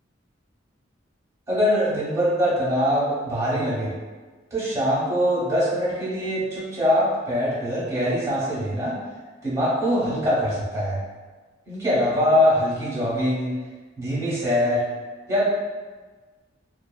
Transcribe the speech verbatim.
अगर दिन भर का तनाव भारी लगे, तो शाम को दस मिनट के लिए चुपचाप बैठकर गहरी सांसें लेना दिमाग को हल्का कर सकता है। इनके अलावा हल्की जॉगिंग, धीमी सैर या